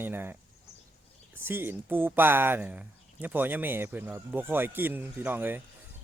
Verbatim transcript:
นี่นะซีนปูปลาเนี่ยเนี่ยพอเนี่ยแม่เพื่อนว่าบ่ค่อยกินพี่น้องเลย